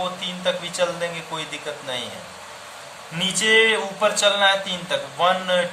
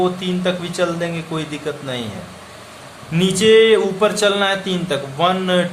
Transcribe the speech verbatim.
वो तीन तक भी चल देंगे, कोई दिक्कत नहीं है। नीचे ऊपर चलना है तीन तक, वन